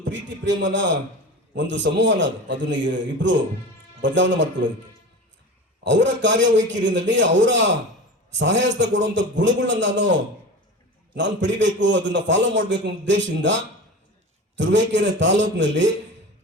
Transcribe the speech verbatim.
ಪ್ರೀತಿ ಪ್ರೇಮನ ಒಂದು ಸಮೂಹನ ಅದನ್ನ ಇಬ್ರು ಬದಲಾವಣೆ ಮಾಡ್ಕೊಳ್ಳೋದಕ್ಕೆ ಅವರ ಕಾರ್ಯವೈಖರಿಯಲ್ಲಿ ಅವರ ಸಹಾಯಸ್ತ ಕೊಡುವಂಥ ಗುಣಗಳನ್ನ ನಾನು ನಾನು ಪಡಿಬೇಕು, ಅದನ್ನ ಫಾಲೋ ಮಾಡಬೇಕು ಅನ್ನೋ ಉದ್ದೇಶದಿಂದ ತುರುವೇಕೆರೆ ತಾಲೂಕಿನಲ್ಲಿ